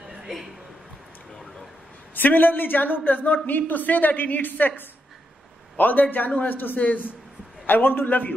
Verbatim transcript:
Similarly, Janu does not need to say that he needs sex. All that Janu has to say is, I want to love you.